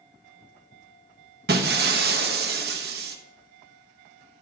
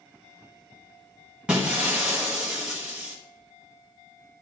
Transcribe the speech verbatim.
(no speech)